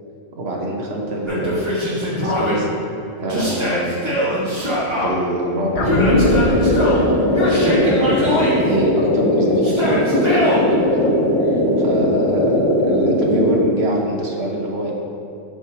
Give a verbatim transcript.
وبعدين دخلت The ال deficiency promise. Just تمام، stand still and shut up. الرابع You're not standing still. You're shaking like a leaf. إيه أكتر جزء فيه Stand still. فالانترفيور جه على السؤال اللي هو